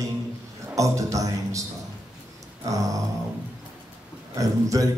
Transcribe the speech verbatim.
of the times. Uh, I'm very